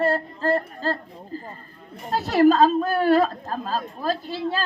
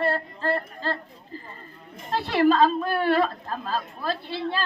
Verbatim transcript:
Kasi maamu, tama ko, sinya.